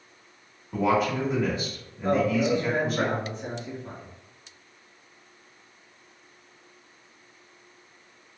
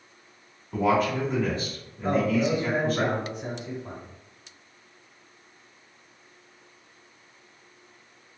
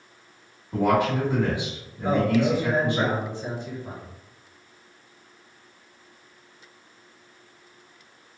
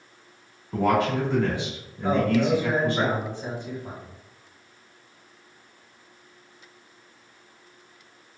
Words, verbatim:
The Watching of the Mist and oh, the Easy Rose Red Brown doesn't sound too fun.